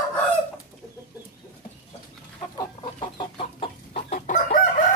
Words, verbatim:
(no speech)